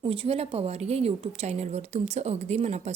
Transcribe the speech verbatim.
उज्ज्वला पवार या यूट्यूब चॅनलवर तुमचं अगदी मनापासून